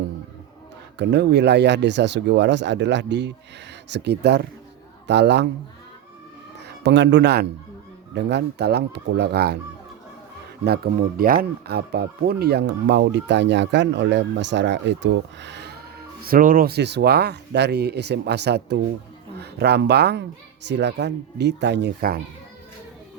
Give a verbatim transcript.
Karena wilayah Desa Sugiwaras adalah di sekitar Talang Pengandunan dengan Talang Pekulakan. Nah kemudian apapun yang mau ditanyakan oleh masyarakat itu, seluruh siswa dari S M A satu Rambang silakan ditanyakan.